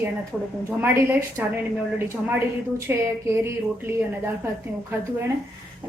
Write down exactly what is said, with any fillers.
અને થોડુંક હું જમાડી લઈશ. જાનવીને મેં ઓલરેડી જમાડી લીધું છે. કેરી, રોટલી અને દાળ ભાત ને એવું ખાધું એણે.